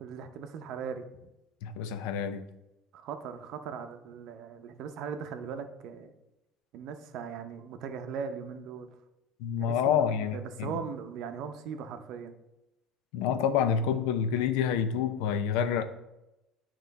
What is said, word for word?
الاحتباس الحراري. الاحتباس الحراري. خطر خطر على ال- الاحتباس الحراري ده، خلي بالك. آه، الناس يعني متجاهلاه اليومين دول. ما اه تحسهم، يعني بس هو م- يعني هو مصيبة حرفيا. اه طبعا القطب الجليدي هيدوب وهيغرق.